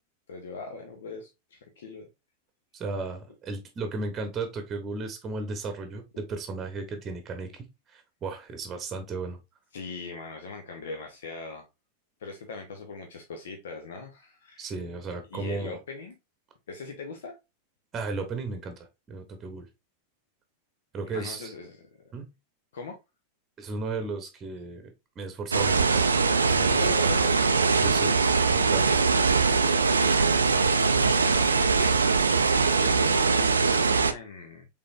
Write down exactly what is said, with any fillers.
Entonces yo, ah, bueno, pues tranquilo. O sea, el- lo que me encanta de Tokyo Ghoul es como el desarrollo de personaje que tiene Kaneki. Buah, es bastante bueno. Sí, mano, ese man cambió demasiado. Pero es que también pasó por muchas cositas, ¿no? Sí, o sea, ¿Y el como... opening? ¿Ese sí te gusta? Ah, el opening me encanta de Tokyo Ghoul. Creo que Mano, ese es... es- ¿Mm? ¿Cómo? Es uno de los que me he esforzado en sacar. Sí, sí, me encanta. Ese man,